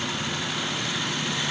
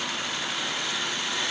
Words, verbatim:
(no speech)